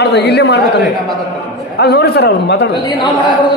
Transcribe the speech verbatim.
ಇಲ್ಲೇ ಮಾಡ್ಬೇಕಂದ್ರೆ ಅಲ್ಲಿ ನೋಡಿ ಸರ್ ಅವ್ರು ಮಾತಾಡೋದು.